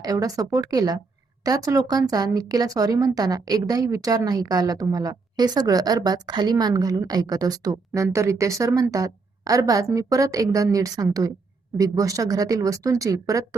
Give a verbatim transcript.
एवढा सपोर्ट केला, त्याच लोकांचा निक्कीला सॉरी म्हणताना एकदाही विचार नाही का आला तुम्हाला? हे सगळं अरबाज खाली मान घालून ऐकत असतो. नंतर रितेश सर म्हणतात, अरबाज मी परत एकदा नीट सांगतोय, बिग बॉसच्या घरातील वस्तूंची परत